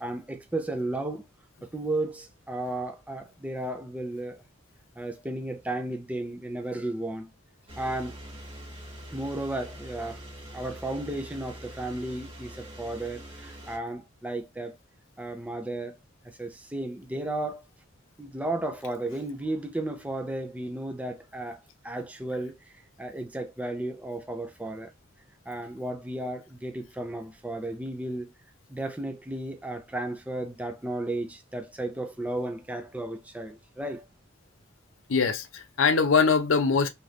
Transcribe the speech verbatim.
and express a love towards uh, uh, they are will uh, uh, spending a time with them whenever we want. And moreover, uh, our foundation of the family is a father, and like the uh, mother as a same. There are lot of father. When we become a father, we know that uh, actual uh, exact value of our father and what we are getting from our father. We will definitely uh, transfer that knowledge, that type of love and care to our child, right? Yes, and one of the most